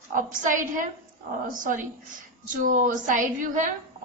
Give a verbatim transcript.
up side है, sorry जो side view है